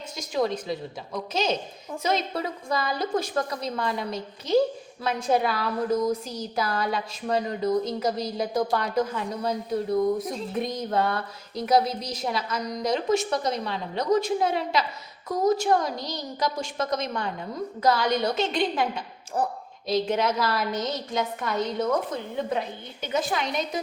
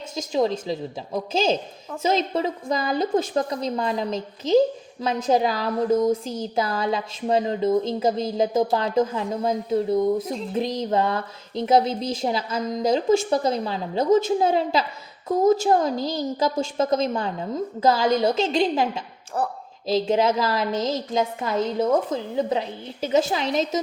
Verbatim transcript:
Next స్టోరీస్లో చూద్దాం. Okay, so ఇప్పుడు వాళ్ళు పుష్పక విమానం ఎక్కి మంచిగా రాముడు, సీత, లక్ష్మణుడు, ఇంకా వీళ్ళతో పాటు హనుమంతుడు, సుగ్రీవ, ఇంకా విభీషణ అందరూ పుష్పక విమానంలో కూర్చున్నారంట. కూర్చొని ఇంకా పుష్పక విమానం గాలిలోకి ఎగిరిందంట. ఎగరగానే ఇట్లా స్కైలో ఫుల్ బ్రైట్గా షైన్ అవుతుంది.